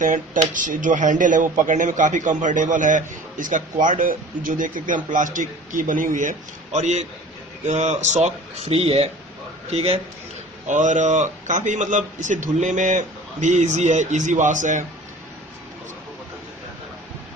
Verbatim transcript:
Touch जो handle है वो पकड़ने में काफ़ी कंफर्टेबल है। इसका क्वाड जो देख सकते हैं हम प्लास्टिक की बनी हुई है और ये शॉक फ्री है, ठीक है। और काफ़ी मतलब इसे धुलने में भी इजी है, इजी वॉश है।